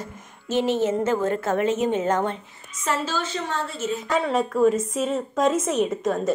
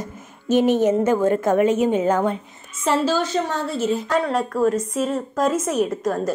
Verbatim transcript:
இனி எந்த ஒரு கவலையும் இல்லாமல் சந்தோஷமாக இரு. நான் உனக்கு ஒரு சிறு பரிசை எடுத்து வந்து